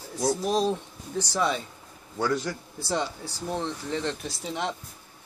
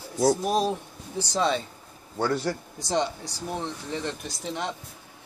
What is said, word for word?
Well, small this side. What is it? It's a, a small leather twisting up.